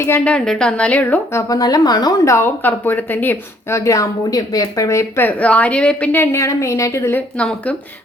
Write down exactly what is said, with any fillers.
ണ്ട് കേട്ടോ, എന്നാലേ ഉള്ളൂ. അപ്പം നല്ല മണം ഉണ്ടാവും. കർപ്പൂരത്തിൻ്റെയും ഗ്രാമ്പൂൻ്റെയും വേപ്പ വേപ്പ് ആര്യവേപ്പിൻ്റെ എണ്ണയാണ് മെയിനായിട്ട് ഇതിൽ നമുക്ക്